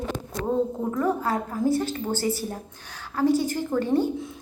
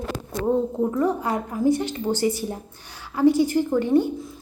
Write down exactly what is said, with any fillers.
কুটলো আর আমি জাস্ট বসেছিলাম, আমি কিছুই করিনি।